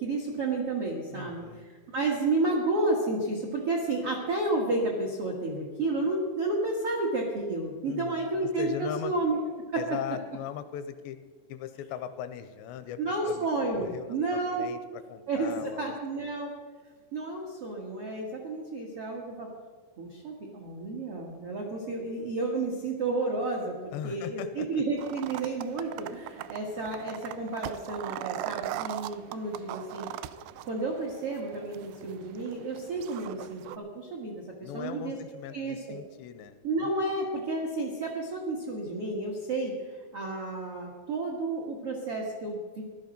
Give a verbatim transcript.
Queria isso pra mim também, sabe? Mas me magoa sentir isso, porque assim, até eu ver que a pessoa teve aquilo, eu não, eu não pensava em ter aquilo. Então aí que eu Ou entendo seja, que eu não é uma some. exato, não é uma coisa que que você estava planejando e a Não pessoa meio que sonho, correu na sua frente para não, contar ou algo exato, assim. não, não é um sonho, é exatamente isso, é algo que eu falo, puxa vida, olha, ela conseguiu, e, e eu me sinto horrorosa, porque eu sempre recriminei muito essa, essa comparação, né, sabe, e como eu digo assim, quando eu percebo que alguém tem ciúme de mim, eu sei como eu me sinto, eu falo, puxa vida, essa pessoa Não é não um bom merece sentimento de isso. sentir, né. Não é, porque assim, se a pessoa tem ciúmes de mim, eu sei ah, todo o processo que eu vi